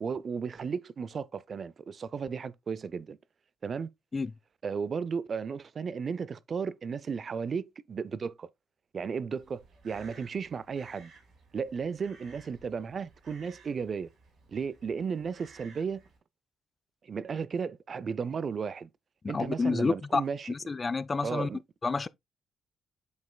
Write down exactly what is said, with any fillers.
و- وبيخليك مثقف كمان، الثقافه دي حاجه كويسه جدا. تمام. اكيد. آه، وبرضو آه، نقطة تانية إن أنت تختار الناس اللي حواليك ب- بدقة. يعني إيه بدقة؟ يعني ما تمشيش مع أي حد. لا، لازم الناس اللي تبقى معاه تكون ناس إيجابية. ليه؟ لأن الناس السلبية من الآخر كده بيدمروا الواحد. أنت او مثلا لما بينزلوك بتكون تحت الناس ماشي. اللي يعني انت مثلا آه تبقى ماشي